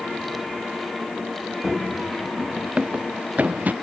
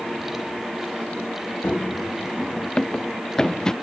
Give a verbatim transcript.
(no speech)